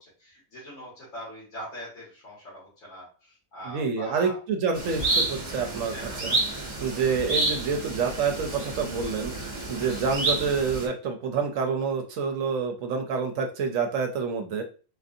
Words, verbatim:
যেজন্য হচ্ছে তার ওই যাতায়াতের সমস্যাটা হচ্ছে না। আ জি, বা আরেকটু জানতে ইচ্ছুক হচ্ছে আপনার হ্যাঁ। কাছে যে, এই যে যেহেতু যাতায়াতের কথাটা বললেন, যে যানজটের একটা প্রধান কারণ হচ্ছে হলো প্রধান কারণ থাকছে যাতায়াতের মধ্যে।